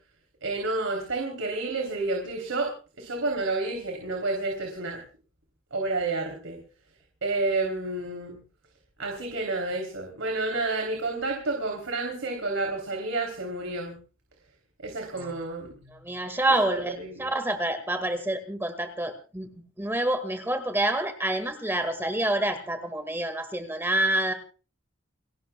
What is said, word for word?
Eh, no, está increíble ese videoclip. Yo, yo cuando lo vi dije, no puede ser, esto es una obra de arte. Eh, así que nada, eso. Bueno, nada, mi contacto con Francia y con la Rosalía se murió. Esa es como... Amiga, ya va a volver, ya vas a, va a aparecer un contacto nuevo, mejor, porque ahora, además la Rosalía ahora está como medio no haciendo nada.